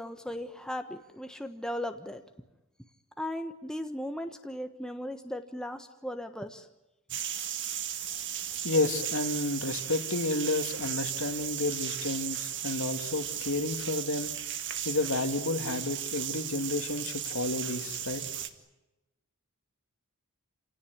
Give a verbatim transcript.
Also a habit. We should develop that. And these moments create memories that last forever. Yes, and respecting elders, understanding their wisdoms, and also caring for them is a valuable habit. Every generation should follow this, right?